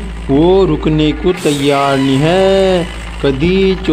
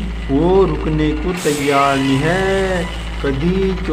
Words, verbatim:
वो रुकने को तैयार नहीं है कदी।